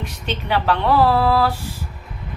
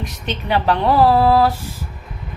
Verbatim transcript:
Stick na bangos.